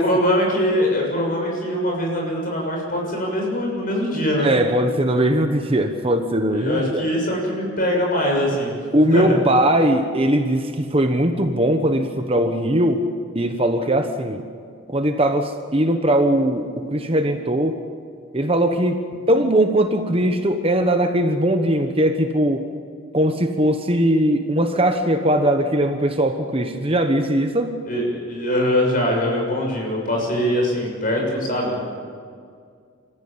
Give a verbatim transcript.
O problema é que, o problema é que uma vez na vida, outra na morte pode ser no mesmo, no mesmo dia, né? É, pode ser no mesmo dia. Pode ser no mesmo dia. Eu acho que esse é o que me pega mais, assim. O meu pai, ele disse que foi muito bom quando ele foi para o Rio, e ele falou que é assim. Quando ele estava indo para o, o Cristo Redentor, ele falou que tão bom quanto o Cristo é andar naqueles bondinhos, que é tipo, como se fosse umas caixinhas quadradas que levam o pessoal pro Cristo. Tu já visse isso? Eu, já, já vi um bondinho. Eu passei assim, perto, sabe?